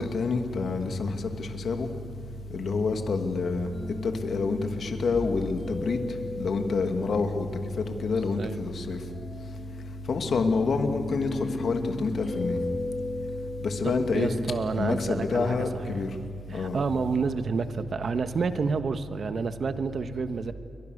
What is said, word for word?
تاني انت لسه ما حسبتش حسابه، اللي هو يا اسطى التدفئه لو انت في الشتاء، والتبريد لو انت المراوح والتكييفات وكده لو انت في الصيف. فبصوا الموضوع ممكن يدخل في حوالي تلتمية ألف جنيه بس بقى انت ايه يا اسطى؟ انا عايز اسالك على حاجه كبير. اه, آه ما بمناسبه المكسب بقى، انا سمعت انها بورصه، يعني انا سمعت ان انت مش بيع مزاج